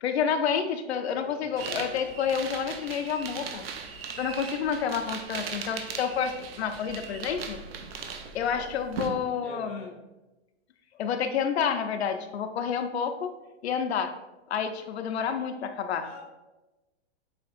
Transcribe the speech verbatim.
Porque eu não aguento, tipo, eu não consigo. Eu tento correr um quilômetro e meio já morro. Eu não consigo manter uma constância. Então, se eu for uma corrida, por exemplo, eu acho que eu vou. Eu vou ter que andar, na verdade. Tipo, eu vou correr um pouco e andar. Aí, tipo, eu vou demorar muito pra acabar.